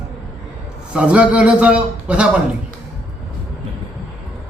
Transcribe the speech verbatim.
साजरा करण्याचा कसा पाळली?